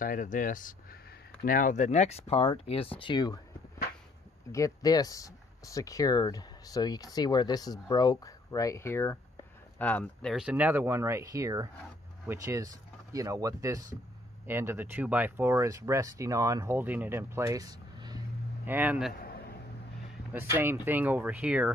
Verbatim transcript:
side of this. Now the next part is to get this secured. So you can see where this is broke right here. Um, there's another one right here, which is, you know, what this end of the two by four is resting on, holding it in place. And the, the same thing over here.